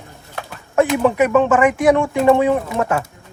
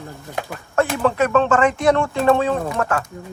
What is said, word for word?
Ay, ibang kaibang variety yan, oh. Tingnan mo yung mata.